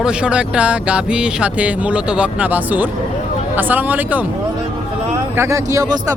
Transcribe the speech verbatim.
বড় সড়ো একটা গাভীর সাথে মূলত বকনা বাছুর। আসসালামু আলাইকুম কাকা, কি অবস্থা?